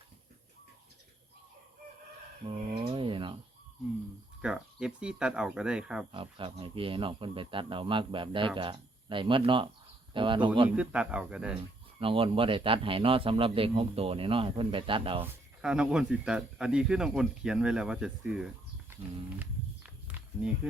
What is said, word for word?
โอ้ยเนาะอืมก็ เอฟ ซี ตัดเอาก็ได้ครับครับครับให้พี่ให้น้องเพิ่นไปตัดเอามากแบบได้ก็ได้หมดเนาะแต่ว่าน้องอ้นคือตัดเอาก็ได้น้องอ้นบ่ได้ตัดให้เนาะสำหรับเด็กหกตัวนี่เนาะให้เพิ่นไปตัดเอาถ้าน้องอ้นสิตัดอันนี้คือน้องอ้นเขียนไว้แล้วว่าจะซื้ออืมนี่คือ